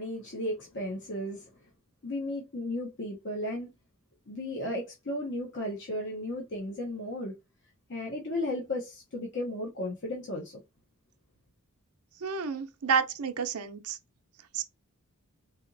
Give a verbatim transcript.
manage the expenses, we meet new people, and we uh, explore new culture and new things and more. And it will help us to become more confident also. Hmm, that's make a sense.